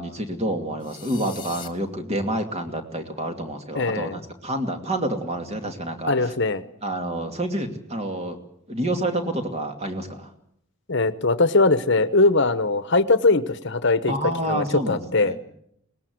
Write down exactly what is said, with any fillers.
についてどう思われますか？ウーバーとか、あの、よく出前館だったりとかあると思うんですけど、あと、なんですか、パンダパンダとかもあるんですよね、確かなんか。ありますね。あの、それについて、あの、利用されたこととかありますか？えーっと、私はですね、ウーバーの配達員として働いてきた期間ああー、がちょっとそうなんですね。あって、